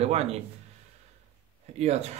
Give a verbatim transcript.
Тайвані. І от